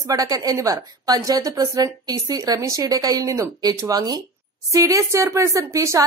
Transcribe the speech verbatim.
വടക്കൻ എന്നിവർ panchayat president T C റമീഷയുടെ കയ്യിൽ നിന്നും ഏറ്റുവാങ്ങി. C D S chairperson P